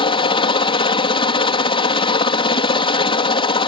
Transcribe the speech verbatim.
(no speech)